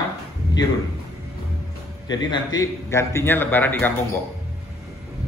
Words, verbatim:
Kirun. Jadi nanti gantinya lebaran di Kampung Bok.